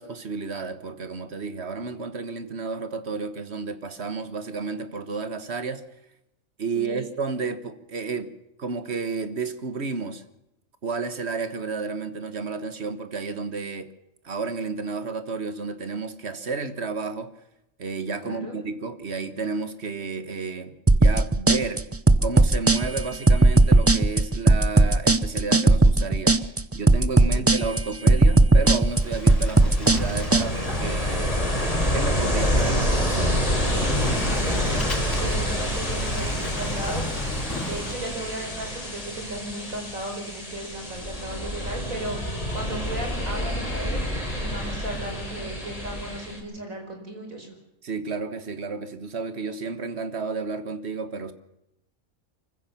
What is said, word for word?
posibilidades, porque como te dije, ahora me encuentro en el internado rotatorio, que es donde pasamos básicamente por todas las áreas y es Sí. donde po- eh, eh, como que descubrimos cuál es el área que verdaderamente nos llama la atención, porque ahí es donde, ahora en el internado rotatorio es donde tenemos que hacer el trabajo eh, ya como Claro. médico y ahí tenemos que eh, ya ver cómo se mueve básicamente lo que es la especialidad que nos gustaría. Yo tengo en mente la ortopedia, pero aún no estoy abierto a las posibilidades para ver qué, qué me podría gustar más hacer. No sé si tú tienes alguna preferencia. Encantado. De hecho, ya te voy a adelantar que creo que estás muy cansado, que tienes que descansar, que acabas de llegar, pero cuando quieras, háblame otra vez y vamos tratando de que tan bueno se escucha charlar contigo, Joshua. Sí, claro que sí, claro que sí. Tú sabes que yo siempre he encantado de hablar contigo, pero